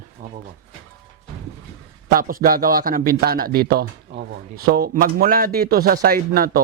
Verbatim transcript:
Opo. Tapos gagawa ka ng bintana dito. Opo, dito. So magmula dito sa side na to,